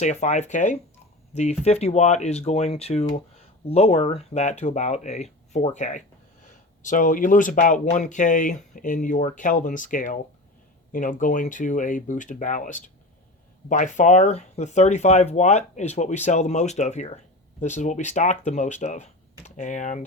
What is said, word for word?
say a five K, the fifty watt is going to lower that to about a four K. So you lose about one K in your Kelvin scale, you know, going to a boosted ballast. By far, the thirty-five watt is what we sell the most of here. This is what we stock the most of. And